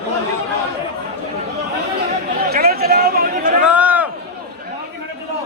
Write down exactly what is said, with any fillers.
चलो चलो